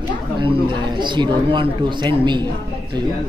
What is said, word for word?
and uh, she don't want to send me to you.